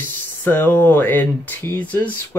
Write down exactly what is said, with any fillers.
So in teasers